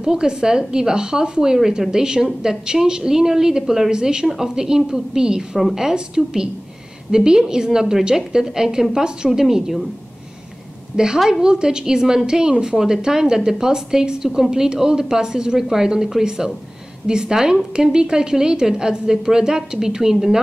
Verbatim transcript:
Focus cell give a halfway retardation that change linearly the polarization of the input B from S to P. The beam is not rejected and can pass through the medium. The high voltage is maintained for the time that the pulse takes to complete all the passes required on the crystal. This time can be calculated as the product between the